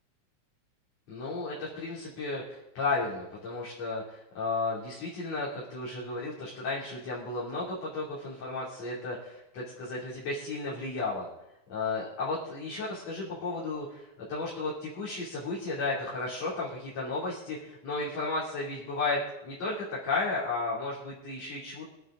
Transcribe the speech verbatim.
Ну, это, в принципе, правильно, потому что, а, действительно, как ты уже говорил, то, что раньше у тебя было много потоков информации, это, так сказать, на тебя сильно влияло. А, а вот еще расскажи по поводу того, что вот текущие события, да, это хорошо, там какие-то новости, но информация ведь бывает не только такая, а может быть, ты еще и чего